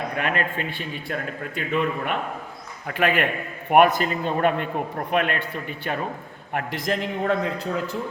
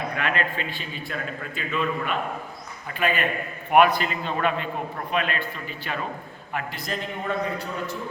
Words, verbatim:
Granite finishing ఇచ్చారండి ప్రతి door కూడా. అట్లాగే ఫాల్ సీలింగ్లో కూడా మీకు ప్రొఫైల్ లైట్స్ తోటి ఇచ్చారు. ఆ డిజైనింగ్ కూడా మీరు చూడొచ్చు.